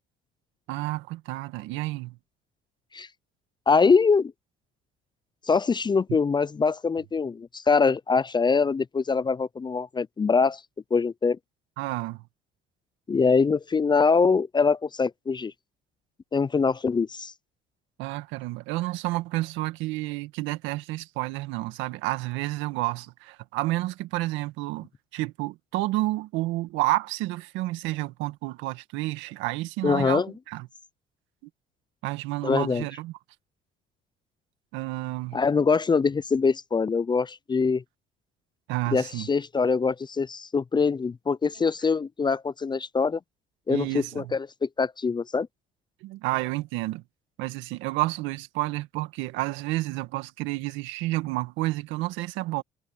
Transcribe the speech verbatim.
Ah, coitada. E aí? Aí, só assistindo o filme, mas basicamente tem um- os caras acham ela, depois ela vai voltando no movimento do braço, depois de um tempo. Ah, E aí no final ela consegue fugir. Tem um final feliz. ah, caramba. Eu não sou uma pessoa que, que detesta spoiler, não, sabe? Às vezes eu gosto. A menos que, por exemplo, tipo, todo o, o ápice do filme seja o ponto, o plot twist, aí sim não é legal. Aham, Mas, de é modo verdade. geral, ah, Ah, eu não gosto não de receber spoiler, eu gosto de, ah, de sim. assistir a história, eu gosto de ser surpreendido. Porque se eu sei o que vai acontecer na história, eu não fico com Isso. aquela expectativa, sabe? Ah, eu entendo. Mas assim, eu gosto do spoiler porque às vezes eu posso querer desistir de alguma coisa que eu não sei se é bom.